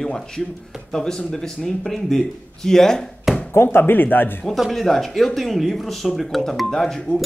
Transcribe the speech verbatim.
um ativo, talvez você não devesse nem empreender, que é... Contabilidade. Contabilidade. Eu tenho um livro sobre contabilidade, o